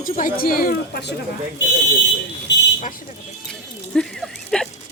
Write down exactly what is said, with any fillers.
কিছু পাইছে পাঁচশো টাকা পাঁচশো টাকা